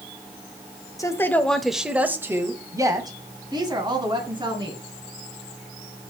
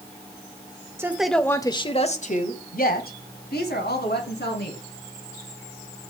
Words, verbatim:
Since they don't want to shoot us too, yet, these are all the weapons I'll need.